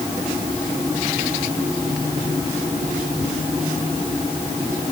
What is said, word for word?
(no speech)